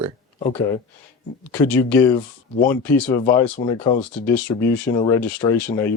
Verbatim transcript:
Okay. Could you give one piece of advice when it comes to distribution or registration that you